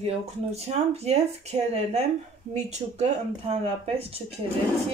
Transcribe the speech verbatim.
Օգնությամբ եւ քերել եմ միջուկը ընդհանրապես չքերեցի